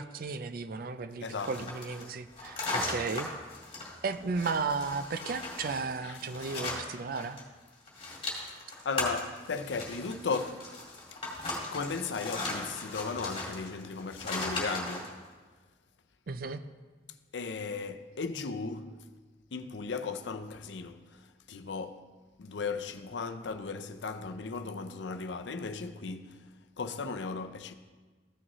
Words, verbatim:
macchine, tipo, no? Quelli esatto. piccolini così. Ok. E, ma perché? Cioè, c'è un motivo particolare? Allora, perché prima di tutto, come pensai, oggi si trovano anche nei centri commerciali più grandi. Mm-hmm. E, e giù in Puglia costano un casino, tipo due euro e cinquanta, due euro e settanta, non mi ricordo quanto sono arrivate, invece qui costano un euro e